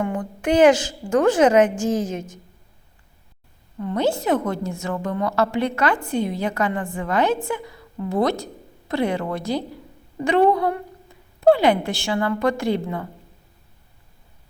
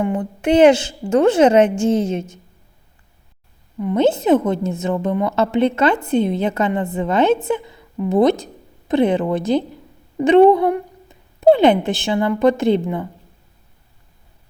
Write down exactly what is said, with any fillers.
Тому теж дуже радіють. Ми сьогодні зробимо аплікацію, яка називається «Будь природі другом». Погляньте, що нам потрібно.